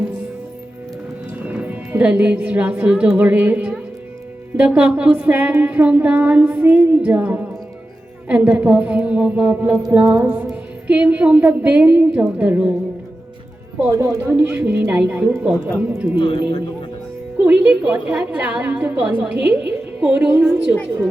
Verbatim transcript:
The leaves rustled over it. The cuckoo sang from the unseen dark, and the perfume of abla flowers came from the bend of the road. পদধ্বনি শুনি নাইকো কখন তুমি এলে, কইলে কথা ক্লান্ত কণ্ঠে, করুণ চক্ষু